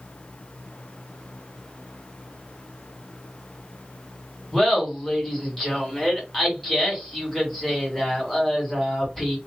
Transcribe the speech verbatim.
Well, ladies and gentlemen, I guess you could say that was a peek